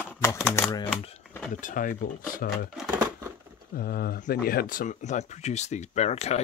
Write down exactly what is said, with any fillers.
knocking around the table. So uh, then you had some, they produced these barricades.